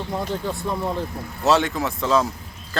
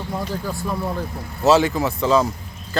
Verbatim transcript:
মহোদয়, আসসালামু আলাইকুম। ওয়ালাইকুম আসসালাম।